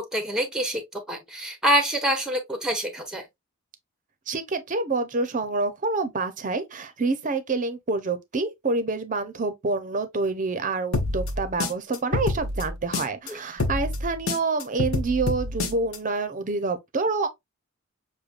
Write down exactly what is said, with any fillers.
করতে গেলে কি শিখতে হয়? আর সেটা আসলে কোথায় শেখা যায়? সেক্ষেত্রে বর্জ্য সংরক্ষণ ও বাছাই, রিসাইকেলিং প্রযুক্তি, পরিবেশ বান্ধব পণ্য তৈরি আর উদ্যোক্তা ব্যবস্থাপনা এসব জানতে হয়। আর স্থানীয় এনজিও, যুব উন্নয়ন অধিদপ্তর ও